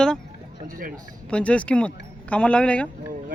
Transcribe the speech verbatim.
दादा पंचेचाळीस पंचेचाळीस किंमत कामाला लागले का?